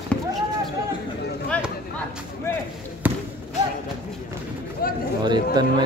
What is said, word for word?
और ये तन्मय